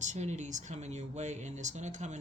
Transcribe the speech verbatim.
opportunities coming your way, and it's going to come in